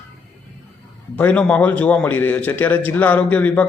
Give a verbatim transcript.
ભયનો માહોલ જોવા મળી રહ્યો છે. ત્યારે જિલ્લા આરોગ્ય વિભાગ